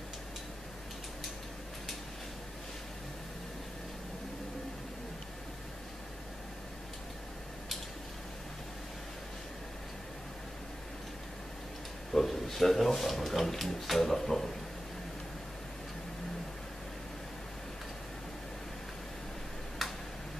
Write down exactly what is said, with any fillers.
טוב, זה בסדר, אבל גם נצטרך לחתוך אותו.